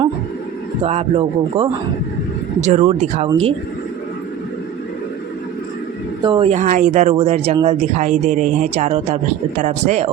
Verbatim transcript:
तो आप लोगों को ज़रूर दिखाऊंगी। तो यहाँ इधर उधर जंगल दिखाई दे रहे हैं चारों तरफ तरफ से।